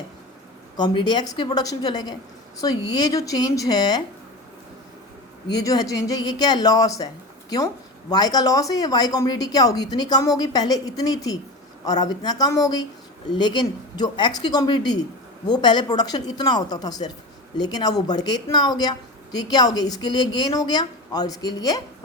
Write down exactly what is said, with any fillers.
Commodity x के production चले गए। सो so, ये जो चेंज है, ये जो है चेंज है, ये क्या है, लॉस है। क्यों, वाई का लॉस है। ये वाई कॉमोडिटी क्या होगी, इतनी कम होगी, पहले इतनी थी और अब इतना कम हो गई। लेकिन जो एक्स की कॉमोडिटी, वो पहले प्रोडक्शन इतना होता था सिर्फ, लेकिन अब वो बढ़ के इतना हो गया। तो ये क्या हो गया, इसके लिए गेन हो गया और इसके लिए